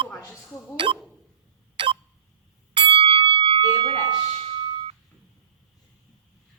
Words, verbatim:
courage jusqu'au bout. Et relâche.